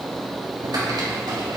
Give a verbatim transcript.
(no speech)